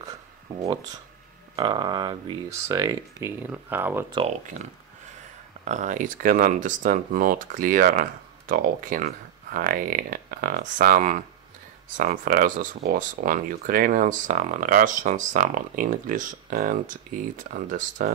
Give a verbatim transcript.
what uh, we say in our token. Uh, it can understand not clear Tolkien. I uh, some some phrases was on Ukrainian, some on Russian, some on English, and it understands